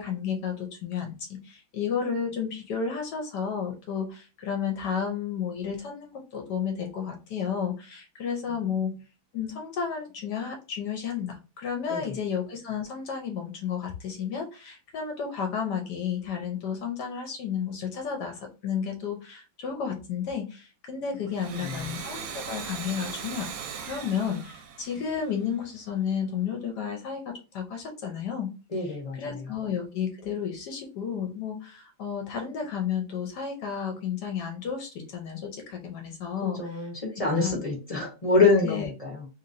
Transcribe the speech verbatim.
관계가 더 중요한지 이거를 좀 비교를 하셔서 또 그러면 다음 뭐 일을 찾는 것도 도움이 될 것 같아요. 그래서 뭐 음 성장을 중요하 중요시한다. 그러면 네네. 이제 여기서는 성장이 멈춘 것 같으시면 그러면 또 과감하게 다른 또 성장을 할 수 있는 곳을 찾아 나서는 게 또 좋을 것 같은데 근데 그게 아니라 '나는 사람들과의 관계가 중요하다.' 그러면 지금 있는 곳에서는 동료들과의 사이가 좋다고 하셨잖아요. 네네. 맞아요. 그래서 여기 그대로 있으시고 뭐 어 다른 데 가면 또 사이가 굉장히 안 좋을 수도 있잖아요 솔직하게 말해서. 그죠. 쉽지 않을 그래서 수도 있죠. 모르는 네. 거니까요.